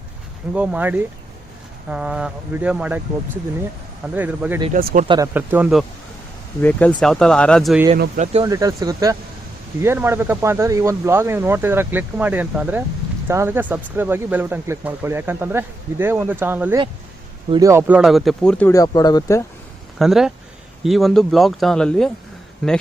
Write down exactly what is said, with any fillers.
ಹೆಂಗೋ ಮಾಡಿ ವಿಡಿಯೋ ಮಾಡೋಕ್ಕೆ ಒಪ್ಸಿದ್ದೀನಿ. ಅಂದರೆ ಇದ್ರ ಬಗ್ಗೆ ಡೀಟೇಲ್ಸ್ ಕೊಡ್ತಾರೆ, ಪ್ರತಿಯೊಂದು ವೆಹಿಕಲ್ಸ್ ಯಾವ ಥರ ಹರಾಜು ಏನು ಪ್ರತಿಯೊಂದು ಡೀಟೇಲ್ಸ್ ಸಿಗುತ್ತೆ. ಏನು ಮಾಡಬೇಕಪ್ಪ ಅಂತಂದರೆ ಈ ಒಂದು ಬ್ಲಾಗ್ ನೀವು ನೋಡ್ತಿದ್ದೀರಾ, ಕ್ಲಿಕ್ ಮಾಡಿ ಅಂತ ಅಂದರೆ ಚಾನಲ್ಗೆ ಸಬ್ಸ್ಕ್ರೈಬ್ ಆಗಿ ಬೆಲ್ ಬಟನ್ ಕ್ಲಿಕ್ ಮಾಡ್ಕೊಳ್ಳಿ. ಯಾಕಂತಂದರೆ ಇದೇ ಒಂದು ಚಾನಲಲ್ಲಿ ವಿಡಿಯೋ ಅಪ್ಲೋಡ್ ಆಗುತ್ತೆ, ಪೂರ್ತಿ ವಿಡಿಯೋ ಅಪ್ಲೋಡ್ ಆಗುತ್ತೆ. ಅಂದರೆ ಈ ಒಂದು ಬ್ಲಾಗ್ ಚಾನಲಲ್ಲಿ